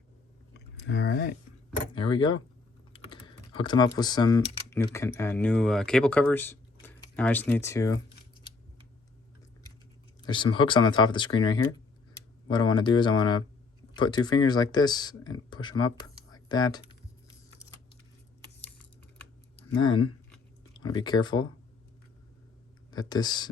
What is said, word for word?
All right, there we go. Hooked them up with some new uh, new uh, cable covers. Now I just need to, there's some hooks on the top of the screen right here. What I want to do is I want to put two fingers like this and push them up like that. And then I want to be careful that this